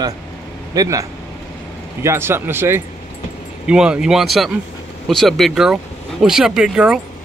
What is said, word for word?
Uh, Midna, you got something to say? You want you want something? What's up, big girl? What's up, big girl?